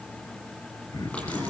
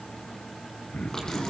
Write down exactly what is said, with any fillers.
(no speech)